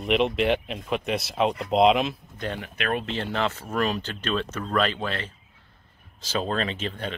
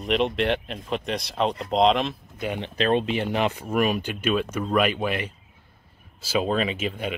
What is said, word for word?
a little bit and put this out the bottom, then there will be enough room to do it the right way. So we're going to give that a